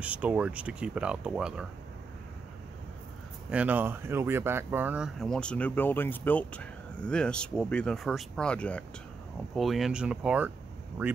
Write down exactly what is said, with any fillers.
storage to keep it out the weather. And uh, it'll be a back burner, and once the new building's built, this will be the first project. I'll pull the engine apart,